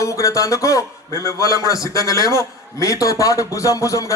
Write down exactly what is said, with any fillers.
ఊకునేందుకు మేము ఇవ్వాలని కూడా సిద్ధంగా లేము. మీతో పాటు భుజం భుజం